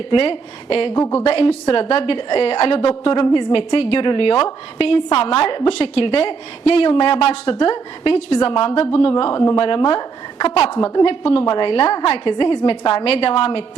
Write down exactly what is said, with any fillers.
Google'da en üst sırada bir e, Alo Doktorum hizmeti görülüyor ve insanlar bu şekilde yayılmaya başladı ve hiçbir zaman da bu numaramı kapatmadım. Hep bu numarayla herkese hizmet vermeye devam ettim.